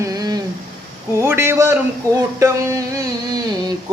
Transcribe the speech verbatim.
கூடி வரும் கூட்டம்